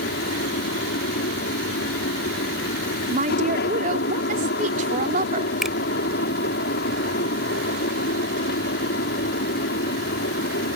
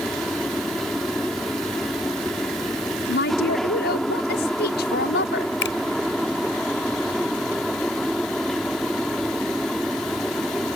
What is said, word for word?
My dear Udo, what a speech for a lover.